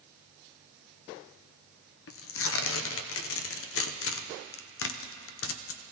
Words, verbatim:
(no speech)